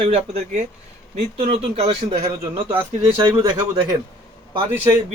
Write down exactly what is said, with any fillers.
আপনাদেরকে নিত্য নতুন কালেকশন দেখানোর জন্য। তো আজকে যে শাড়িগুলো দেখাবো দেখেন, পার্টি শাড়ি